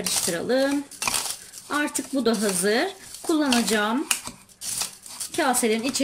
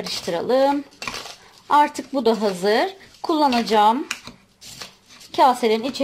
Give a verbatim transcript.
karıştıralım. Artık bu da hazır. Kullanacağım kaselerin içerisine